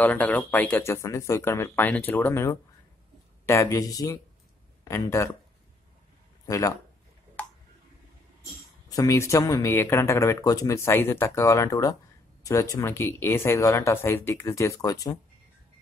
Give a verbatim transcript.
కావాలంటే అక్కడ పైకి వచ్చేస్తుంది. సో ఇక్కడ మీరు పైనుంచి కూడా మీరు ట్యాప్ చేసేసి ఎంటర్ ఇలా. సో మీ ఇష్టం, మీరు ఎక్కడంటే అక్కడ పెట్టుకోవచ్చు. మీరు సైజు తక్కువ కావాలంటే కూడా చూడొచ్చు, మనకి ఏ సైజు కావాలంటే ఆ సైజు డిక్రీజ్ చేసుకోవచ్చు.